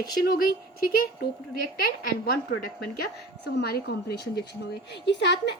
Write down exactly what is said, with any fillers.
Reaction हो गई, ठीक है, to reactant and one product बन गया, सो हमारी कॉम्बिनेशन रिएक्शन हो गई। ये साथ में